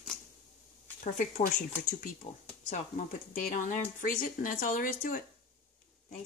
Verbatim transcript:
Perfect portion for two people. So I'm going to put the date on there, freeze it, and that's all there is to it.